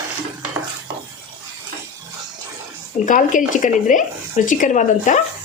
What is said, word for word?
ಒಂದು ಕಾಲು K G chicken ಇದ್ದರೆ ರುಚಿಕರವಾದಂಥ